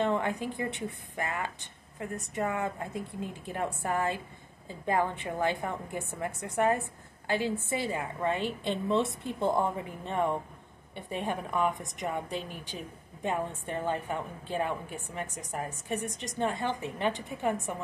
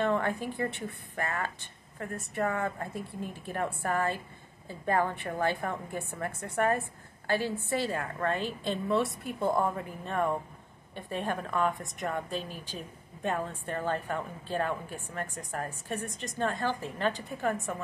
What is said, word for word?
No, I think you're too fat for this job. I think you need to get outside and balance your life out and get some exercise. I didn't say that, right? And most people already know if they have an office job, they need to balance their life out and get out and get some exercise, because it's just not healthy. Not to pick on someone